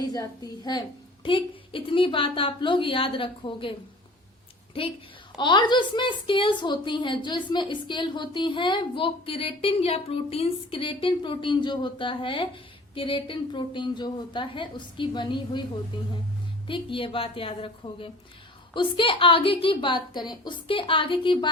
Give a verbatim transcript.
जाती है। ठीक, इतनी बात आप लोग याद रखोगे। ठीक, और जो इसमें स्केल्स होती हैं, जो इसमें स्केल होती हैं वो केराटिन या प्रोटीन, केराटिन प्रोटीन जो होता है, केराटिन प्रोटीन जो होता है उसकी बनी हुई होती हैं। ठीक, ये बात याद रखोगे। उसके आगे की बात करें, उसके आगे की बात